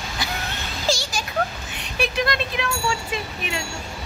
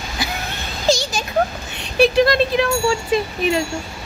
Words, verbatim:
এই দেখো একটুখানি কিরকম করছে, এই দেখো।